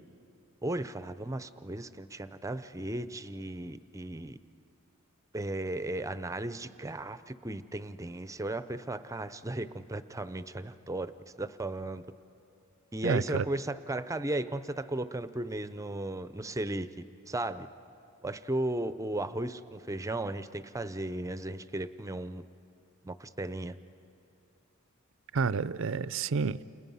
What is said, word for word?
Ou ele falava umas coisas que não tinha nada a ver, de e, é, é, análise de gráfico e tendência. Eu olhava pra ele e falava, cara, isso daí é completamente aleatório, o que você tá falando? E aí É, você vai cara. conversar com o cara, cara, e aí, quanto você tá colocando por mês no, no Selic, sabe? Eu acho que o, o arroz com feijão a gente tem que fazer antes da gente querer comer um, uma costelinha. Cara, é, sim.